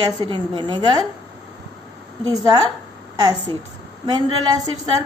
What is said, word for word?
acid in vinegar. These are acids. Mineral acids are